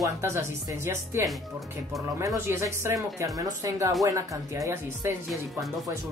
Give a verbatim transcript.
cuántas asistencias tiene, porque por lo menos si es extremo que al menos tenga buena cantidad de asistencias y cuándo fue su